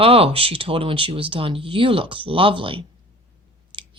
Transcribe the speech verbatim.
"Oh," she told him when she was done, "you look lovely."